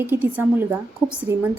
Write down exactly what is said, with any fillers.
की तिचा मुलगा खूप श्रीमंत